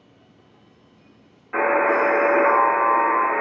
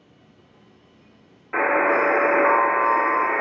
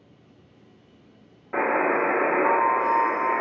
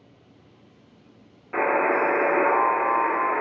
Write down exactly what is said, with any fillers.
(no speech)